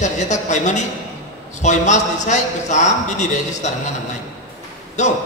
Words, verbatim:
tercetak paimani ছয় মাস nisai kesam bini register ngan nai do